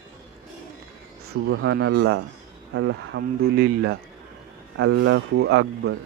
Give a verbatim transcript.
সুবহানাল্লাহ, আলহামদুলিল্লাহ, আল্লাহু আকবার।